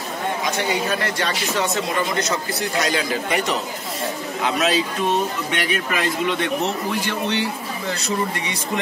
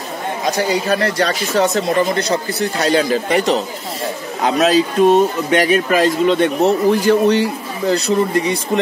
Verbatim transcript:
আচ্ছা, এইখানে যা কিছু আছে মোটামুটি সবকিছুই থাইল্যান্ডের, তাই তো? আমরা একটু ব্যাগের প্রাইস গুলো দেখবো। ওই যে ওই শুরুর দিকে স্কুলে